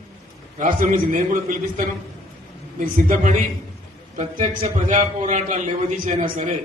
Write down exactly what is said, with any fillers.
రాష్ట్రం నుంచి నేను కూడా పిలిపిస్తాను. మీకు సిద్ధపడి ప్రత్యక్ష ప్రజా పోరాటాలు లేవదీసైనా సరే